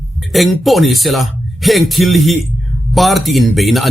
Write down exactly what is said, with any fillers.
eng po ni sela heng thil hi party in beina